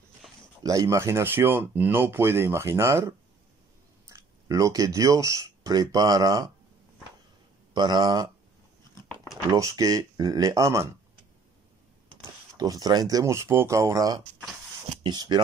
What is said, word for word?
La imaginación no puede imaginar lo que Dios prepara para los que le aman. Entonces traemos poco ahora, inspirando.